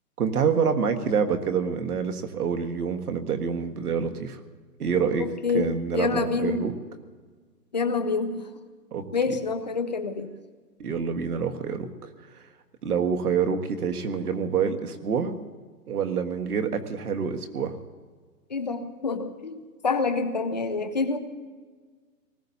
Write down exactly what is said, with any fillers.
كنت حابب ألعب معاكي لعبة كده بما إننا لسه في أول اليوم، فنبدأ اليوم بداية لطيفة. إيه رأيك اوكي، نلعب يلا لعبة بينا. خيروك؟ يلا بينا. ماشي، أوكي. لو خيروك يلا بينا. يلا بينا لو خيروك. لو خيروكي تعيشي من غير موبايل أسبوع ولا من غير أكل حلو أسبوع؟ ايه ده؟ سهلة جدا يعني اكيد.